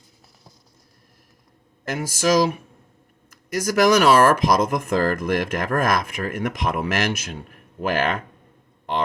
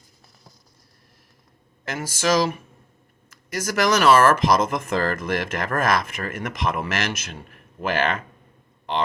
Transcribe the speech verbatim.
And so Isabel and R R Pottle the third lived ever after in the Pottle Mansion, where